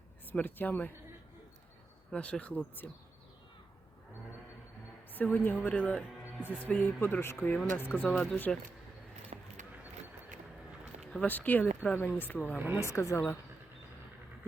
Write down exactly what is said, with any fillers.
смертями наших хлопців. Сьогодні говорила зі своєю подружкою, і вона сказала дуже важкі, але правильні слова. Вона сказала: